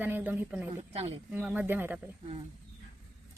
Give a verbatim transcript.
आणि एकदम ही पण नाही चांगले मध्यम आहेत आपले.